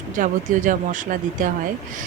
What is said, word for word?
যাবতীয় যা মশলা দিতে হয়